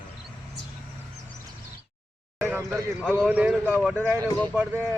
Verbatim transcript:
నేను ఒడ్డు రాయిని గొప్పడితే